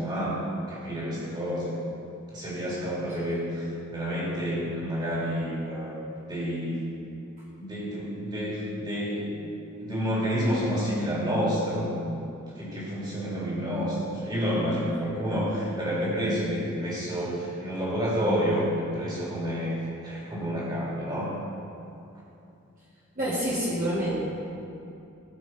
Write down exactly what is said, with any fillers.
umano capire queste cose. Se riescono a trarre veramente magari eh, dei, dei- de- dei- di un organismo insomma simile al nostro, che, che funzioni come il nostro. Cioè, io me lo immagino che qualcuno verrebbe preso e messo in un laboratorio e preso come, come una cavia, no? Beh, sì, sicuramente.